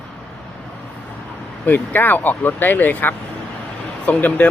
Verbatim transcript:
หมื่นเก้าออกรถได้เลยครับทรงเดิมๆ